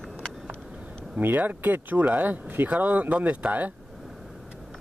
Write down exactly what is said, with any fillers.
Mirad qué chula, ¿eh? Fijaros dónde está, ¿eh?